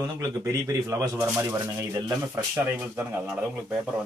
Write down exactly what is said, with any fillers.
வந்து உங்களுக்கு பெரிய பெரிய ஃப்ளவர்ஸ் வர மாதிரி வரணுங்க. இது எல்லாமே ஃப்ரெஷ் அரைவல்ஸ் தானுங்க. அதனால தான் உங்களுக்கு பேப்பர்